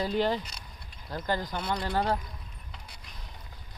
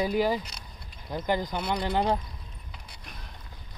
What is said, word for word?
लिया है, घर का जो सामान लेना था